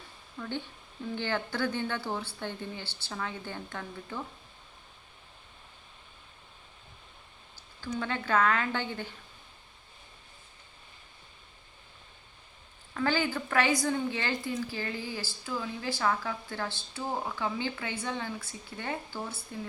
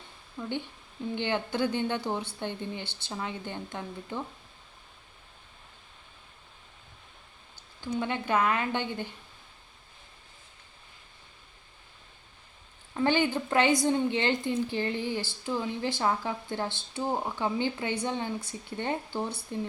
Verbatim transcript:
ನೋಡಿ, ನಿಮಗೆ ಹತ್ತಿರದಿಂದ ತೋರಿಸ್ತಾ ಇದ್ದೀನಿ ಎಷ್ಟು ಚೆನ್ನಾಗಿದೆ ಅಂತ ಅಂದ್ಬಿಟ್ಟು. ತುಂಬಾ ಗ್ರ್ಯಾಂಡಾಗಿದೆ. ಆಮೇಲೆ ಇದ್ರ ಪ್ರೈಸು ನಿಮ್ಗೆ ಹೇಳ್ತೀನಿ ಕೇಳಿ, ಎಷ್ಟು ನೀವೇ ಶಾಕ್ ಆಗ್ತೀರ, ಅಷ್ಟು ಕಮ್ಮಿ ಪ್ರೈಸಲ್ಲಿ ನನಗೆ ಸಿಕ್ಕಿದೆ. ತೋರಿಸ್ತೀನಿ.